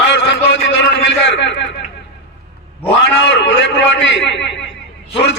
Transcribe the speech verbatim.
और संभवती दोनों मिलकर बुहाना और उदयपुर वाटी सूरज